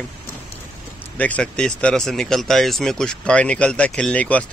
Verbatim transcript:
देख सकते हैं इस तरह से निकलता है, इसमें कुछ टॉय निकलता है खेलने के वास्ते।